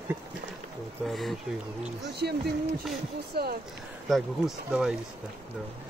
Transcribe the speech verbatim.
Хороший груз. Зачем ты мучаешь гуса? Так, гус, давай иди сюда. Давай.